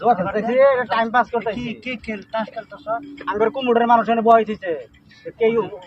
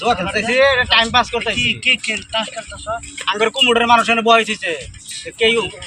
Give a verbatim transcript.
Time pass করতেছি। কি কি খেল টাস খেলতেছ? আঙ্গুর কুমুড়ের মানুষ এনে বয়স হইছে। কে